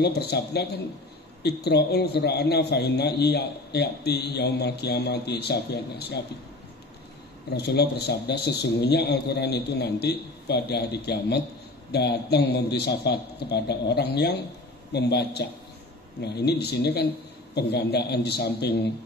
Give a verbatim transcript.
Allah bersabda kan, Iqra'ul Qur'ana fa inna ya'ti yaumal qiyamati syafi'an syafi'. Rasulullah bersabda, sesungguhnya Al-Quran itu nanti pada hari kiamat datang memberi syafaat kepada orang yang membaca. Nah, ini di sini kan penggandaan di samping